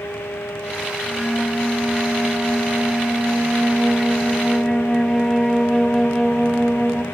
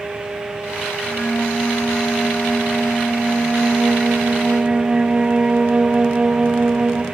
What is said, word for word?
(no speech)